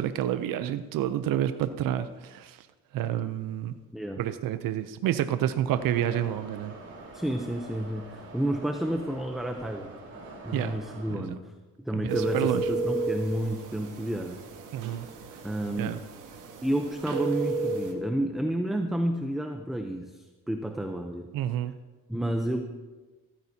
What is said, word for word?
aquela viagem toda outra vez para trás. Um, yeah. Por isso deve ter isso. Mas isso acontece com qualquer viagem longa, não é? Sim, sim, sim, sim. Os meus pais também foram alugar a Tailândia no yeah. início do ano. E também teve essa situação que é muito tempo de viagem. Uhum. Um, yeah. E eu gostava muito de ir. A, mi- a minha mulher não está muito virada para isso, para ir para a Tailândia. Uhum. Mas eu